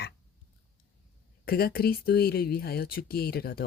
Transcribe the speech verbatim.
그가 그리스도의 일을 위하여 죽기에 이르러도